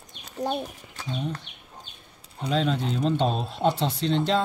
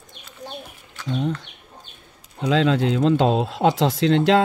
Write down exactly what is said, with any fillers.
lấy à lấy nó chỉ muốn tàu ớt giọt xin lên giá